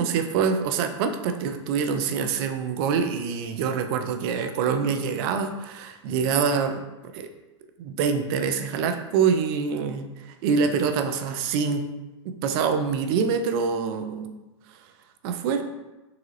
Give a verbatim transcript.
si fue, o sea, ¿cuántos partidos tuvieron sin hacer un gol? Y yo recuerdo que Colombia llegaba, llegaba veinte veces al arco y, y la pelota pasaba sin, pasaba un milímetro afuera.